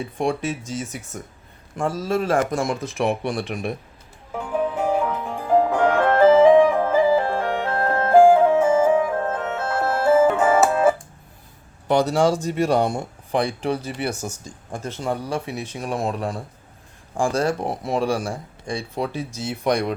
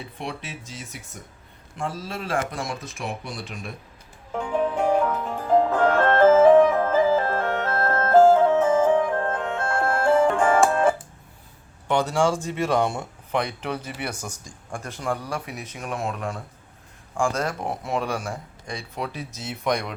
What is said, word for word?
Eight forty G six നല്ലൊരു lap നമ്മുടെ അടുത്ത് സ്റ്റോക്ക് വന്നിട്ടുണ്ട്. പതിനാറ് G B RAM, five twelve G B S S D, അത്യാവശ്യം നല്ല ഫിനിഷിംഗ് ഉള്ള മോഡലാണ്. അതേ മോഡൽ തന്നെ എയ്റ്റ് ഫോർട്ടി ജി ഫൈവ്